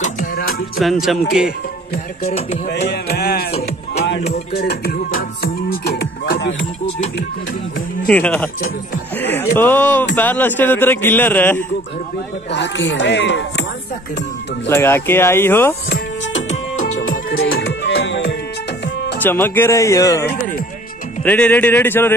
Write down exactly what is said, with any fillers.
सन चमके प्यार करते हैं लोग करती हो बात सुन के कभी हमको भी देखो तुम घूम ओ पैर उतरे किलर है घर पे बता के कौन सा क्रीम तुम लगा के आई हो चमक रही हो चमक रही हो रेडी रेडी रेडी चलो।